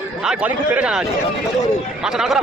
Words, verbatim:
আর কদিন খুব পেরে জানা আছে মাছ না করা